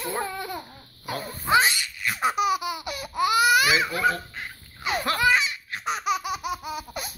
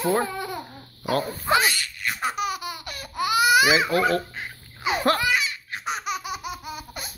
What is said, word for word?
Four. Oh. Right. Oh, oh.